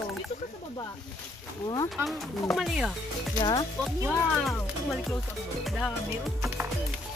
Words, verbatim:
Dito ka sa baba. Oh? Ang pagmali ah. Yeah? Wow. Pagmali close up mo. Dami.